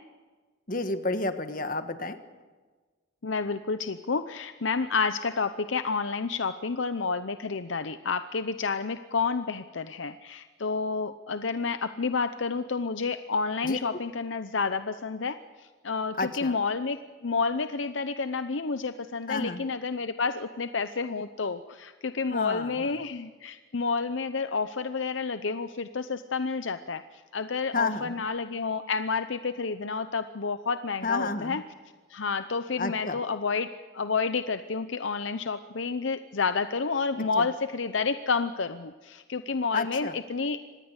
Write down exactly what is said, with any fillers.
जी, जी, बढ़िया, बढ़िया। आप बताएँ? मैं बिल्कुल ठीक हूँ। मैम आज का टॉपिक है ऑनलाइन शॉपिंग और मॉल में खरीदारी। आपके विचार में कौन बेहतर है? तो अगर मैं अपनी बात करूँ तो मुझे ऑनलाइन जी, जी। शॉपिंग करना ज़्यादा पसंद है। अ, क्योंकि अच्छा। मॉल में मॉल में खरीदारी करना भी मुझे पसंद है हाँ, लेकिन हाँ। अगर मेरे पास उतने पैसे हों तो। क्योंकि मॉल हाँ, में हाँ। मॉल में अगर ऑफ़र वग़ैरह लगे हों फिर तो सस्ता मिल जाता है। अगर हाँ, ऑफ़र हाँ। ना लगे हों, एमआरपी पे खरीदना हो तब बहुत महँगा हाँ, हाँ, होता है। हाँ। हाँ, तो फिर मैं अच्छा, तो अवॉइड अवॉइड ही करती हूँ कि ऑनलाइन शॉपिंग ज़्यादा करूँ और अच्छा, मॉल से खरीदारी कम करूँ। क्योंकि मॉल में अच्छा। इतनी